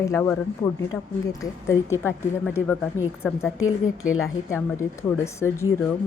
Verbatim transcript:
पहिला वरण फोडणी टाकून घेते. तर इथे पातेल्यामध्ये बघा मी एक चमचा तेल घेतलेला आहे. त्यामध्ये थोडंसं जिरं,